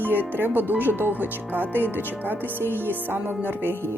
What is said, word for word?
І треба дуже довго чекати і дочекатися її саме в Норвегії.